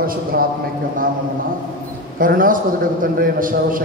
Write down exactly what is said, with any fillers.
పరిశుద్ధాత్మ యొక్క నామమున కరుణాస్పదుడకు తండ్రి అయిన సర్వ